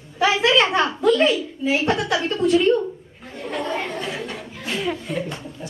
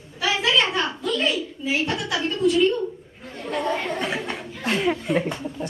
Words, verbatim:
तो आंसर क्या था? भूल गई? नहीं पता तभी तो पूछ रही हूँ।